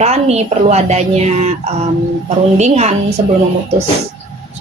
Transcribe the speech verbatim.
berani, perlu adanya um, perundingan sebelum memutus